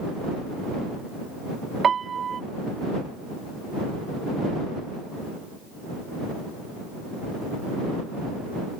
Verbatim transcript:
(no speech)